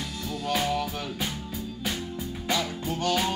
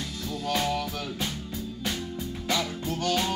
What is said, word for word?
God var väl, ja, god var